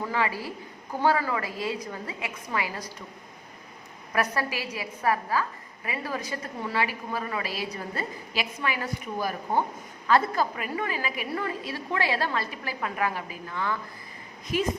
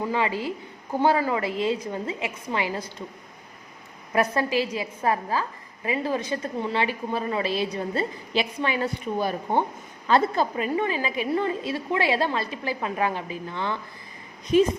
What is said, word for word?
முன்னாடி குமரனோட ஏஜ் வந்து X minus two, present age எக்ஸாக இருந்தால் ரெண்டு வருஷத்துக்கு முன்னாடி குமரனோட ஏஜ் வந்து எக்ஸ் மைனஸ் டூவாக இருக்கும். அதுக்கப்புறம் இன்னொன்று எனக்கு இன்னொன்று இது கூட எதை மல்டிப்ளை பண்ணுறாங்க அப்படின்னா ஹீஸ்